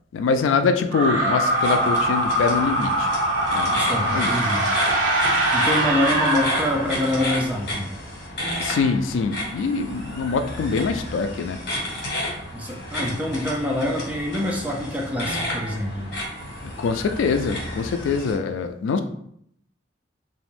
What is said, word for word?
Né? Mas não é nada tipo, nossa, toda a cortina de pé no limite. Então, não é uma moto para galera. Sim, sim. E uma moto com bem mais torque, né? Ah, então, então a Himalaia ela tem ainda mais torque que a Classic, por exemplo. Com certeza, com certeza. Não...